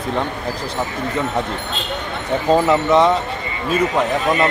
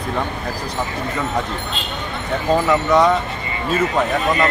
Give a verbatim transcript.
ছিলাম একশো সাতত্রিশ জন হাজি। এখন আমরা নিরুপায়, এখন